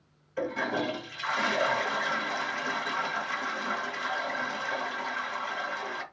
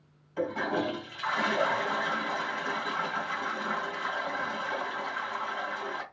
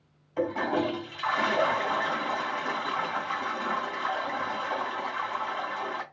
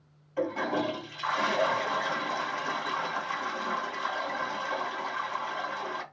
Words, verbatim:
(no speech)